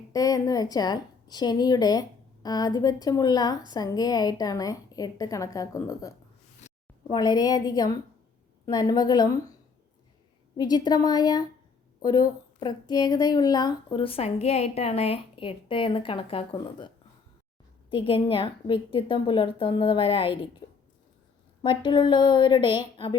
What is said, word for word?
എട്ട് എന്ന് വെച്ചാൽ ശനിയുടെ ആധിപത്യമുള്ള സംഖ്യയായിട്ടാണ് എട്ട് കണക്കാക്കുന്നത്. വളരെയധികം നന്മകളും വിചിത്രമായ ഒരു പ്രത്യേകതയുള്ള ഒരു സംഖ്യയായിട്ടാണ് എട്ട് എന്ന് കണക്കാക്കുന്നത്. തികഞ്ഞ വ്യക്തിത്വം പുലർത്തുന്നവരായിരിക്കും. മറ്റുള്ളവരുടെ അഭി